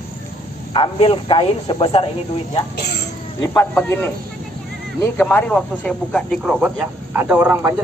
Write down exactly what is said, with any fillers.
Ambil kain sebesar ini duitnya, lipat begini. Ini kemarin waktu saya buka di Krogot ya, ada orang Banjar